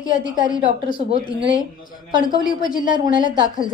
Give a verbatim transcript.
अधिकारी डॉक्टर सुबोध इंगळे कणकवली उपजिल्हा रुग्णालयात दाखल